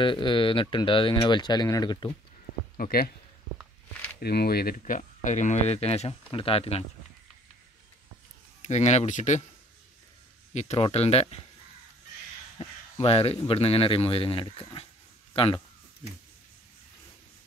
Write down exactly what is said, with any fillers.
നെട്ടുണ്ട്, അതിങ്ങനെ വലിച്ചാൽ ഇങ്ങനെ കിട്ടും. ഓക്കെ, റിമൂവ് ചെയ്തെടുക്കുക. അത് റിമൂവ് ചെയ്തതിന് ശേഷം ഇങ്ങോട്ട് താഴ്ത്തി കാണിച്ചു. ഇതിങ്ങനെ പിടിച്ചിട്ട് ഈ ത്രോട്ടലിൻ്റെ വയർ ഇവിടുന്ന് ഇങ്ങനെ റിമൂവ് ചെയ്ത് ഇങ്ങനെ എടുക്കുക. കണ്ടോ?